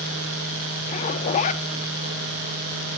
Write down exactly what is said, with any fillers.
(no speech)